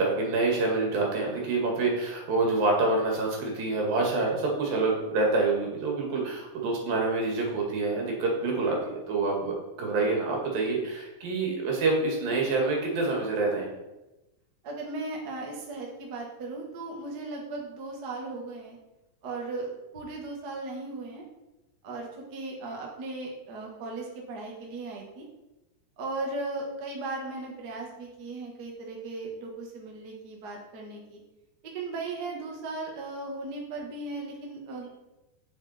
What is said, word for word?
कि नए शहर में जब जाते हैं, देखिए वहाँ पे वो जो वातावरण है, संस्कृति है, भाषा है, सब कुछ अलग रहता है कभी-कभी। तो बिल्कुल दोस्त बनाने में झिझक होती है, दिक्कत बिल्कुल आती है। तो आप घबराइए ना। आप बताइए कि वैसे आप इस नए शहर में कितने समय से रह रहे हैं? अगर मैं अ, इस शहर की बात करूँ तो मुझे लगभग दो साल हो गए हैं और पूरे दो साल नहीं हुए हैं और चूँकि अ, अपने अ, कॉलेज की पढ़ाई के लिए आई थी और कई बार मैंने प्रयास भी किए हैं कई तरह के लोगों से मिलने की, बात करने की। लेकिन वही है दो साल अ, होने पर भी है लेकिन अ